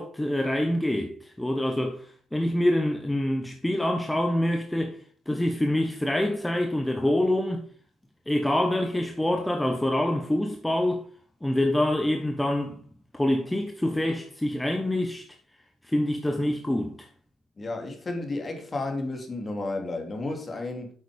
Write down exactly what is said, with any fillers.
reingeht. Oder? Also wenn ich mir ein, ein Spiel anschauen möchte, das ist für mich Freizeit und Erholung, egal welche Sportart, aber vor allem Fußball. Und wenn da eben dann Politik zu fest sich einmischt, finde ich das nicht gut. Ja, ich finde, die Eckfahnen, die müssen normal bleiben. Da muss ein